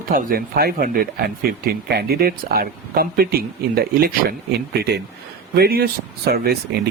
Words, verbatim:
two thousand five hundred fifteen candidates are competing in the election in Britain. Various surveys indicate